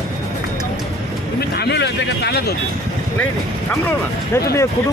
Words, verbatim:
तुम्ही थांबवलं ते का चालत होते? नाही नाही थांबलो ना. नाही तुम्ही कुठून